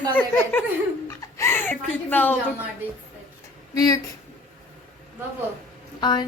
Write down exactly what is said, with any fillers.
Evet. İkna olduk. Büyük. Double. Aynen.